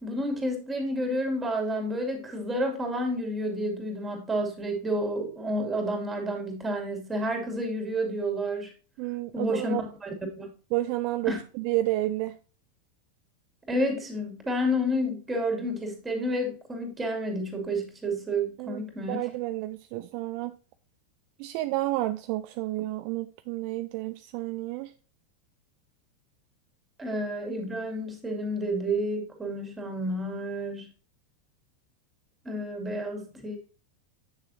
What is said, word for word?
Bunun kesitlerini görüyorum bazen, böyle kızlara falan yürüyor diye duydum. Hatta sürekli o, o adamlardan bir tanesi. Her kıza yürüyor diyorlar. Hmm, Bu o zaman boşanan o mı acaba? boşanan da çıktı, diğeri evli. Evet, ben onu gördüm kesitlerini ve komik gelmedi çok açıkçası. Evet, Komik mi? geldi benim de bir süre sonra. Bir şey daha vardı talk show ya. Unuttum, neydi? Bir saniye. Ee, İbrahim Selim dedi, konuşanlar, ee, Beyaz T V.